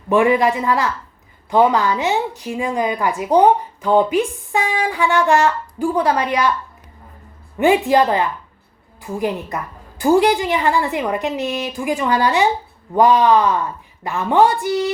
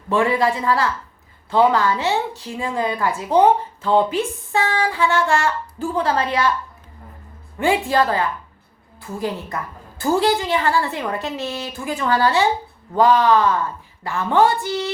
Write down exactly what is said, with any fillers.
뭐를 가진 하나? 더 많은 기능을 가지고 더 비싼 하나가 누구보다 말이야? 왜 디어더야? 두 개니까. 두 개 중에 하나는 선생님이 뭐라 했니? 두 개 중 하나는 one. 나머지